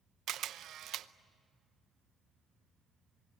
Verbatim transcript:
(no speech)